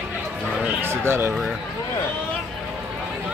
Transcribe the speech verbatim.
All right, see that over here.